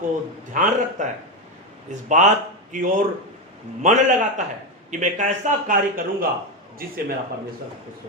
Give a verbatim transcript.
को ध्यान रखता है, इस बात की ओर मन लगाता है कि मैं कैसा कार्य करूंगा जिससे मेरा परमेश्वर खुश हो।